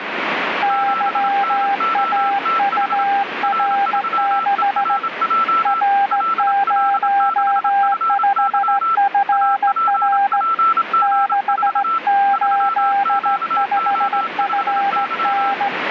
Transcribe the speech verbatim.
(no speech)